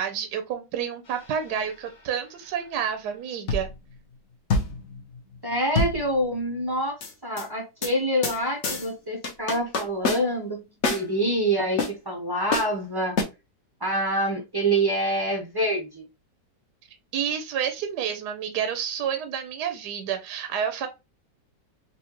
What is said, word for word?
Eu comprei um papagaio que eu tanto sonhava, amiga. Sério? Nossa, aquele lá que você ficava falando que queria e que falava, ah, ele é verde. Isso, esse mesmo, amiga. Era o sonho da minha vida. Aí eu falei